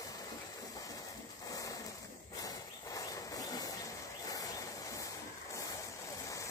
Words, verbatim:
(no speech)